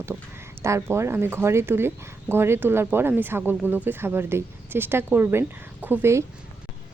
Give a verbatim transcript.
মতো। তারপর আমি ঘরে তুলি, ঘরে তোলার পর আমি ছাগলগুলোকে খাবার দিই। চেষ্টা করবেন খুবই